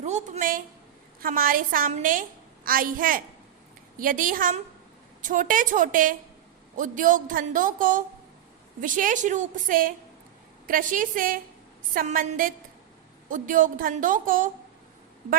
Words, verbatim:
रूप में हमारे सामने आई है। यदि हम छोटे छोटे उद्योग धंधों को विशेष रूप से कृषि से संबंधित उद्योग धंधों को